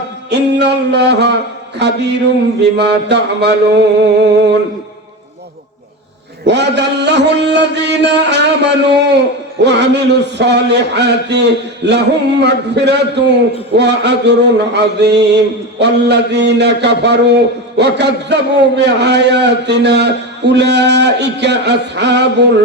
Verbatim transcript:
ইন্নাল্লাহা খাবীরুম বিমা তা'মালুন ওয়াদাল্লাহুল্লাযীনা আমানু ওয়া আমিলুস সালিহাতি লাহুম মাগফিরাতু ওয়া আজরুন আযীম ওয়াল্লাযীনা কাফারু ওয়া কাযযাবু বিআয়াতিনা উলাইকা আসহাবুল